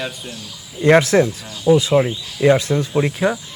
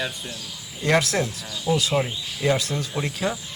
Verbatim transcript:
এয়ারসেন্স ও sorry এয়ারসেন্স পরীক্ষা